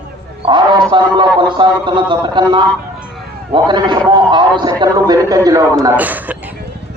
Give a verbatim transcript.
ఆరవ స్థానంలో కొనసాగుతున్న జత కన్నా ఒక నిమిషము ఆరు సెకండ్లు వెనుకంజలో ఉన్నారు.